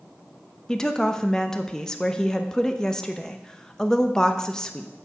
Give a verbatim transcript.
He took off the mantelpiece, where he had put it yesterday, a little box of sweets.